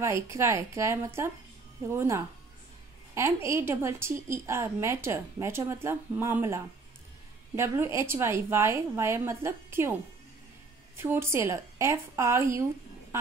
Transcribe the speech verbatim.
Y cry, cry मतलब रोना। M A double T E R matter, matter मतलब मामला। W H Y Y, Y मतलब क्यों। Fruit seller, F R you